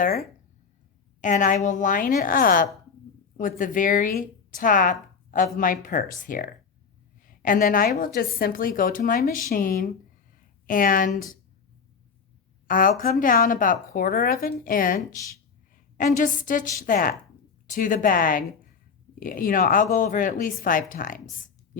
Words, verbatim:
and I will line it up with the very top of my purse here. And then I will just simply go to my machine and I'll come down about quarter of an inch and just stitch that to the bag. You know, I'll go over it at least five times.